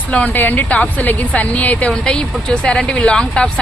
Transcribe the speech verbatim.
లో ఉంటాయండి tops leggings అన్ని అయితే ఉంటాయి. ఇప్పుడు చూసారంటే ఇవి లాంగ్ టాప్స్